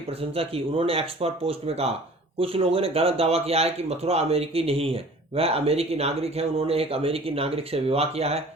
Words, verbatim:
प्रशंसा की। उन्होंने एक्स पर पोस्ट में कहा, कुछ लोगों ने गलत दावा किया है कि मथुरा अमेरिकी नहीं है, वह अमेरिकी नागरिक है। उन्होंने एक अमेरिकी नागरिक से विवाह किया है।